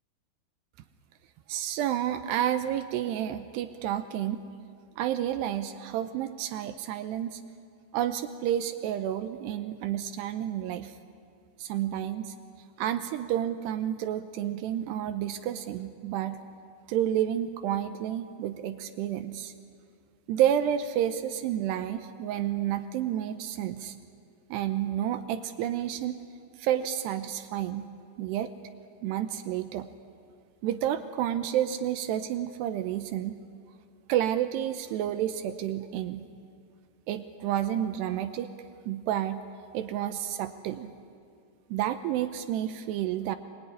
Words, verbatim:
So, as we t- keep talking, I realize how much si- silence also plays a role in understanding life. Sometimes answers don't come through thinking or discussing, but through living quietly with experience. There were phases in life when nothing made sense and no explanation felt satisfying. Yet, months later, without consciously searching for a reason, clarity slowly settled in. It wasn't dramatic, but it was subtle. That makes me feel that